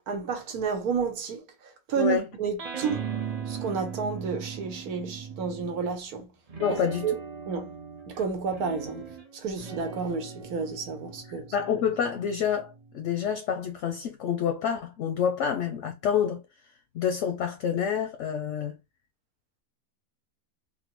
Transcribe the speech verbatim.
un partenaire romantique peut nous Ouais. donner tout ce qu'on attend de chez, chez, ch- dans une relation. Non, Est-ce pas du tout. que... Non. Comme quoi, par exemple? Parce que je suis d'accord, mais je suis curieuse de savoir ce que... Bah, on peut pas, déjà, déjà, je pars du principe qu'on doit pas, on doit pas même attendre de son partenaire euh,